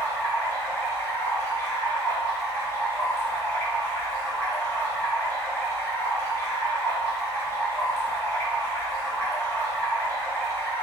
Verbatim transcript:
(no speech)